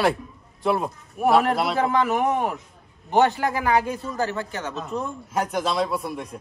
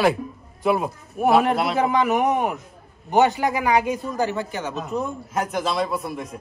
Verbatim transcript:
চলবো ওহনের যুগের মানুষ বয়স লাগে না আগেই চুল দাড়ি ফাঁকিয়া যাবো চুল। আচ্ছা জামাই পছন্দ হয়েছে।